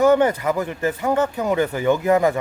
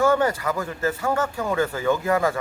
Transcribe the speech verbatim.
처음에 잡아줄 때 삼각형으로 해서 여기 하나 잡